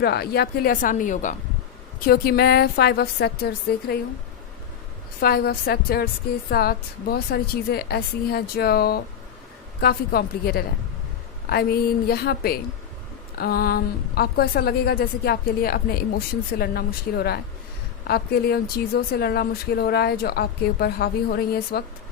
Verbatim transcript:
ये आपके लिए आसान नहीं होगा क्योंकि मैं फाइव ऑफ सेक्टर्स देख रही हूँ। फाइव ऑफ सेक्टर्स के साथ बहुत सारी चीज़ें ऐसी हैं जो काफ़ी कॉम्प्लिकेटेड है। आई मीन यहाँ पे um, आपको ऐसा लगेगा जैसे कि आपके लिए अपने इमोशन से लड़ना मुश्किल हो रहा है, आपके लिए उन चीज़ों से लड़ना मुश्किल हो रहा है जो आपके ऊपर हावी हो रही हैं इस वक्त।